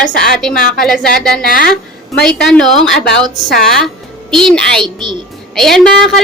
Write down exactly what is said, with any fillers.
sa ating mga kalazada na may tanong about sa T I N I D. Ayan mga kalazada.